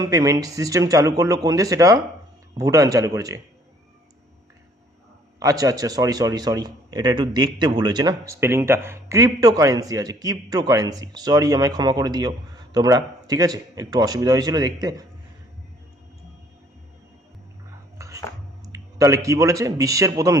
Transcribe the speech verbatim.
Payment system চালু করলো কোন দেশ? সেটা ভুটান চালু করেছে। আচ্ছা আচ্ছা সরি সরি সরি এটা একটু দেখতে ভুল হয়েছে না, স্পেলিংটা ক্রিপ্টো কারেন্সি আছে, ক্রিপ্টো কারেন্সি, সরি আমায় ক্ষমা করে দিও তোমরা, ঠিক আছে, একটু অসুবিধা হয়েছিল দেখতে। তাহলে কি বলেছে? বিশ্বের প্রথম